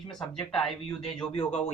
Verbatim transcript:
में subject I we you they, जो भी होगा वो